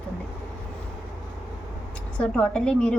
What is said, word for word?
so totally మీరు